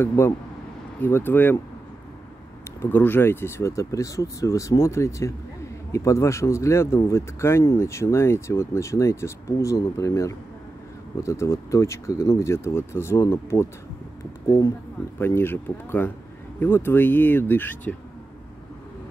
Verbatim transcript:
Как бы, и вот вы погружаетесь в это присутствие, вы смотрите, и под вашим взглядом вы ткань начинаете, вот начинаете с пуза, например, вот эта вот точка, ну где-то вот зона под пупком, пониже пупка, и вот вы ею дышите.